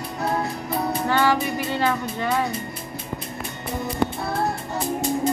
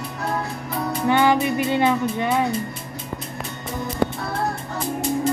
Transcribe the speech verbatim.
Na, bibili na ako dyan.